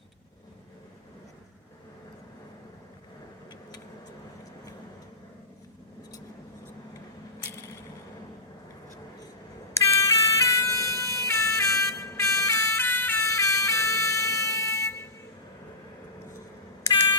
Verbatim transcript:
(no speech)